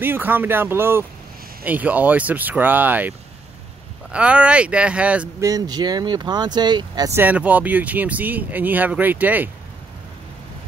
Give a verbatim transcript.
Leave a comment down below, and you can always subscribe. Alright, that has been Jeremy Aponte at Sandoval Buick G M C, and you have a great day.